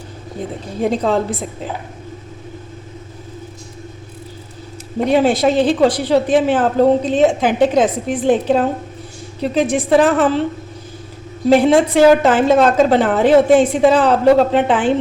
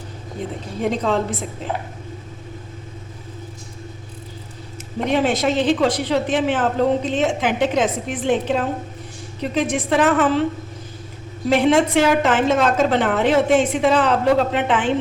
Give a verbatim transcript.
ये देखें, ये निकाल भी सकते हैं। मेरी हमेशा यही कोशिश होती है मैं आप लोगों के लिए ऑथेंटिक रेसिपीज़ लेकर आऊँ, क्योंकि जिस तरह हम मेहनत से और टाइम लगाकर बना रहे होते हैं, इसी तरह आप लोग अपना टाइम